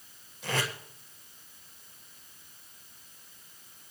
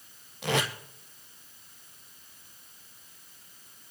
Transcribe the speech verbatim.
(no speech)